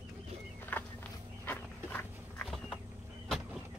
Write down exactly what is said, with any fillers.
(no speech)